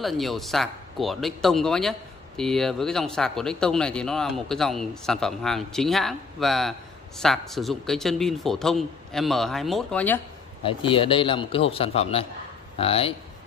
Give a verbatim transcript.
Rất là nhiều sạc của Dectone các bác nhé. Thì với cái dòng sạc của Dectone này thì nó là một cái dòng sản phẩm hàng chính hãng và sạc sử dụng cái chân pin phổ thông M hai mươi mốt các bác nhé. Đấy, thì đây là một cái hộp sản phẩm này. Đấy,